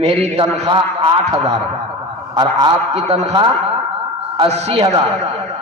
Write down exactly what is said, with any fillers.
मेरी तनख्वाह आठ हजार और आपकी तनख्वाह अस्सी हजार।